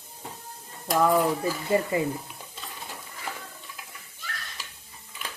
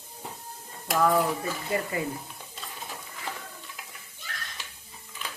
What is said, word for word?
Wow దగ్గరకైంది.